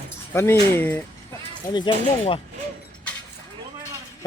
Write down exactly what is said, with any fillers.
ตอนนี้ตอนนี้จังม่วงวะ